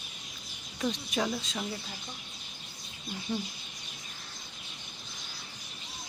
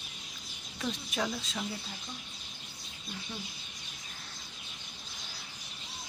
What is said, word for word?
তো চলো সঙ্গে থাকো। হুম